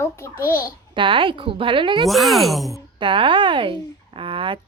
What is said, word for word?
তাই খুব ভালো লেগেছে তাই আচ্ছা